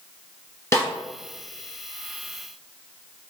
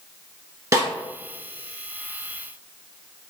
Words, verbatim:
(no speech)